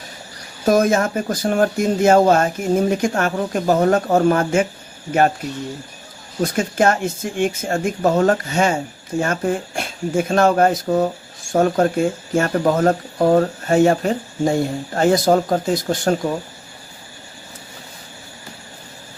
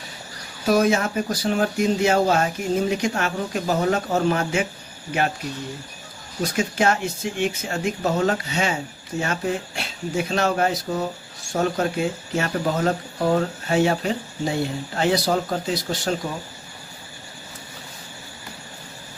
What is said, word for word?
तो यहाँ पे क्वेश्चन नंबर तीन दिया हुआ है कि निम्नलिखित आंकड़ों के बहुलक और माध्यक ज्ञात कीजिए। उसके क्या इससे एक से अधिक बहुलक हैं? तो यहाँ पे देखना होगा इसको सॉल्व करके कि यहाँ पे बहुलक और है या फिर नहीं है। तो आइए सॉल्व करते हैं इस क्वेश्चन को।